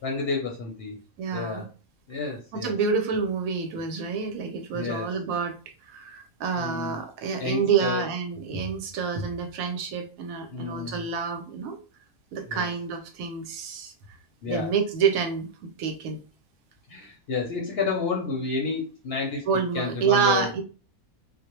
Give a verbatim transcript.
Rang De Basanti. Yeah. Yeah. Yes, Such a yes. beautiful movie it was, right? Like it was all Yes. about Mm. uh, yeah, India Youngster. and youngsters and their friendship and uh, and also Mm. love. You know, the Yes. kind of things they Yeah. mixed it and taken. Yes, it's a kind of old movie. Any nineties Old, kid can mo- yeah, remember.